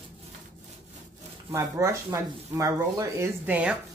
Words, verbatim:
My brush, my, my roller is damp.